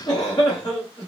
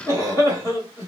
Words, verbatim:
(no speech)